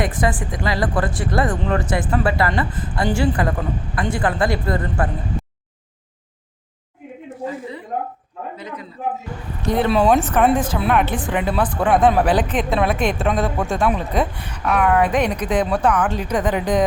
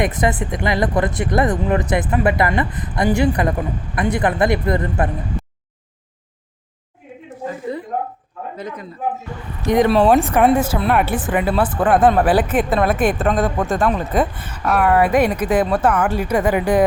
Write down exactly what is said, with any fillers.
Extra சேர்த்துக்கலாம், இல்லை குறைச்சிக்கலாம், அது உங்களோட சாய்ஸ் தான். பட் ஆனால் அஞ்சும் கலக்கணும். அஞ்சு கலந்தாலும் எப்படி வருதுன்னு பாருங்கள். அடுத்து விளக்கெண்ணெய். இது நம்ம ஒன்ஸ் கலந்து வச்சிட்டோம்னா அட்லீஸ்ட் ரெண்டு மாதத்துக்கு வரும். அதான் நம்ம விளக்கு எத்தனை விளக்கு ஏற்றுறோங்கிறத பொறுத்து தான் உங்களுக்கு. இதை எனக்கு இது மொத்தம் ஆறு லிட்டர், அதான் ரெண்டு